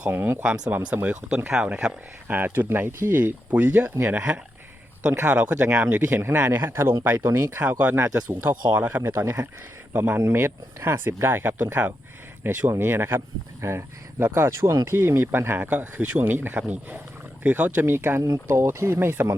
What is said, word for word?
ของความสม่ำเสมอของต้นข้าวนะครับจุดไหนที่ปุ๋ยเยอะเนี่ยนะฮะต้นข้าวเราก็จะงามอย่างที่เห็นข้างหน้าเนี่ยฮะถ้าลงไปตัวนี้ข้าวก็น่าจะสูงเท่าคอแล้วครับในตอนนี้ฮะประมาณเมตรห้าสิบได้ครับต้นข้าวในช่วงนี้นะครับอ่าแล้วก็ช่วงที่มีปัญหาก็คือช่วงนี้นะครับนี่คือเขาจะมีการโตที่ไม่สม่